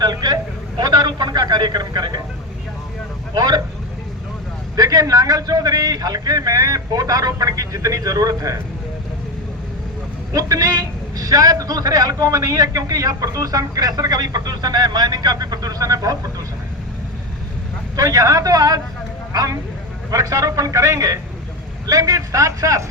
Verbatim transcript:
चल के पौधारोपण का कार्यक्रम करेंगे। और देखिए, नांगल चौधरी हलके में पौधारोपण की जितनी जरूरत है उतनी शायद दूसरे हलकों में नहीं है, क्योंकि यहाँ प्रदूषण, क्रैशर का भी प्रदूषण है, माइनिंग का भी प्रदूषण है, बहुत प्रदूषण है। तो यहाँ तो आज हम वृक्षारोपण करेंगे, लेकिन साथ साथ